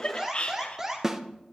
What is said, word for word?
(no speech)